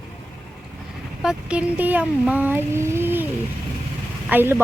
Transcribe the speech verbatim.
పక్కింటి అమ్మాయి ఐలు